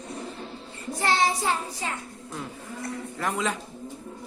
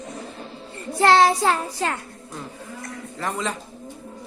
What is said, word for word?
下下下。嗯，然后呢？